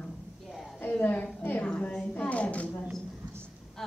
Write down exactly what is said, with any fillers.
Hey there. Hey everybody. Hi everybody.